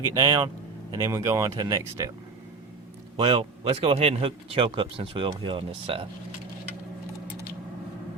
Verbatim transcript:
it down, and then we go on to the next step. Well, let's go ahead and hook the choke up since we're over here on this side.